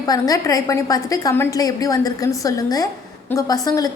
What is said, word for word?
பாருங்கள், ட்ரை பண்ணி பார்த்துட்டு கமெண்ட்டில் எப்படி வந்திருக்குன்னு சொல்லுங்கள். உங்கள் பசங்களுக்கு